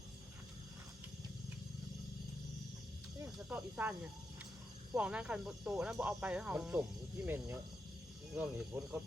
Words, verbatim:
นี่สต๊อกอีสานเนี่ยห่วงนั่นคันโตนั่นบอกเอาไปแล้วเขามันสมที่เมนเนี่ยเรื่องเหตุผลเขา